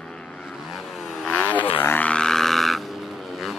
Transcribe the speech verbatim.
(no speech)